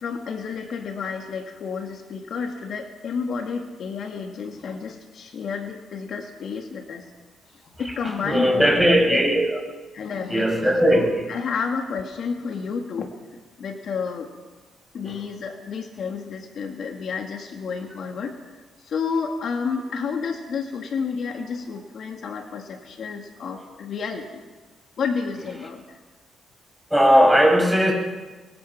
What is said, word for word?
From isolated device like phones, speakers to the embodied A I agents that just share the physical space with us. It combines Mm, definitely. and Yes, everything. So I definitely. have a question for you too. With uh, these these things, this we we are just going forward. So, um, how does the social media it just influence our perceptions of reality? What do you say about that? Uh, I would say